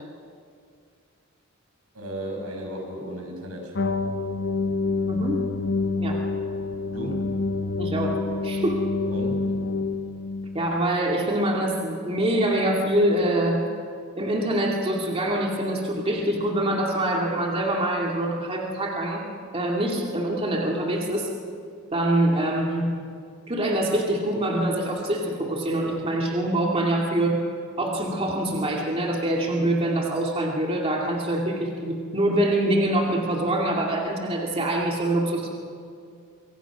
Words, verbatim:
Äh, eine Woche ohne Internet. Mhm. Ja. Du? Ich auch. Warum? Ja, weil ich finde, man ist mega, mega viel äh, im Internet so zugange und ich finde, es tut richtig gut, wenn man das mal, wenn man selber mal so einen halben Tag lang äh, nicht im Internet unterwegs ist, dann ähm, tut einem das richtig gut, mal wieder sich auf sich zu fokussieren. Und ich meine, Strom braucht man ja für auch zum Kochen zum Beispiel. Ne? Das wäre jetzt schon blöd, wenn das ausfallen würde. Da kannst du halt wirklich die notwendigen Dinge noch mit versorgen, aber das Internet ist ja eigentlich so ein Luxus.